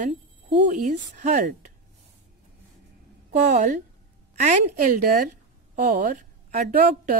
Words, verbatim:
who is hurt. Call an elder or a doctor